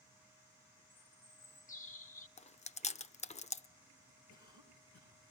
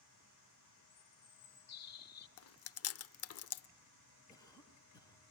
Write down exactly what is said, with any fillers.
(no speech)